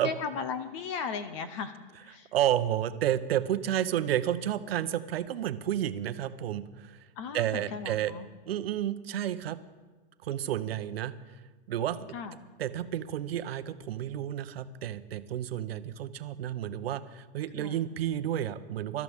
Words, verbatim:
"ไปทำอะไรเนี่ย?" อะไรอย่างเงี้ยค่ะ โอ้โฮ แต่ แต่ผู้ชายส่วนใหญ่เขาชอบการเซอร์ไพรส์ ก็เหมือนผู้หญิงนะครับผม อ๋อ แต่ เหมือนกันเแหตร่ อคะ? อืม ๆ ใช่ครับ คนส่วนใหญ่นะ หรือว่า ค่ะ แต่ถ้าเป็นคนขี้อายก็ผมไม่รู้นะครับ แต่ แต่คนส่วนใหญ่ที่เขาชอบนะ เหมือนกับว่า เฮ้ย แลค้ว่ยิ่งะ พี่ด้วยอะ เหมือนว่า